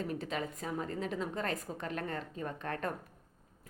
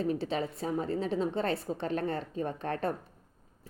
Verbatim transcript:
Minute തിളച്ചാൽ മതി. എന്നിട്ട് നമുക്ക് റൈസ് കുക്കറിലങ്ങ് ഇറക്കി വെക്കാം കേട്ടോ.